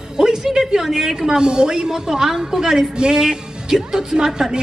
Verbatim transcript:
美味しいんですよね。くまモン、お芋とあんこがですねギュッと詰まったね